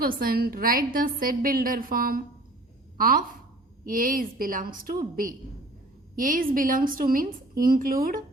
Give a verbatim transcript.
Question. Write the set builder form of A is belongs to B. A is belongs to means include